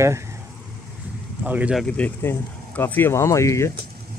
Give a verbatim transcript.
आगे जाके देखते हैं, काफ़ी आवाम आई हुई है।